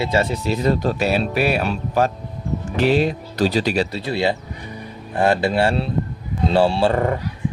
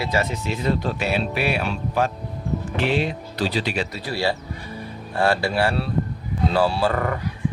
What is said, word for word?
Chassis itu tuh T N P empat G tujuh tiga tujuh ya, uh, dengan nomor